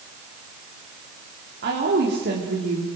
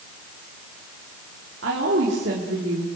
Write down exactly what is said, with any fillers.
I always send for you.